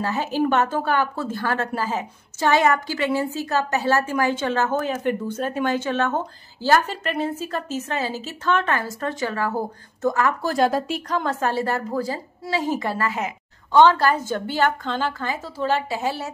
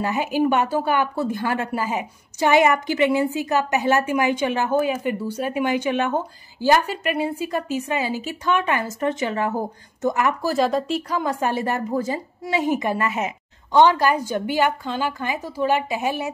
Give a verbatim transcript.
है। इन बातों का आपको ध्यान रखना है, चाहे आपकी प्रेगनेंसी का पहला तिमाही चल रहा हो या फिर दूसरा तिमाही चल रहा हो या फिर प्रेगनेंसी का तीसरा यानी कि थर्ड ट्राइमेस्टर चल रहा हो, तो आपको ज्यादा तीखा मसालेदार भोजन नहीं करना है। और गाइस, जब भी आप खाना खाएं तो थोड़ा टहल लें